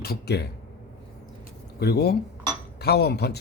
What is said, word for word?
두께, 그리고 타원 펀치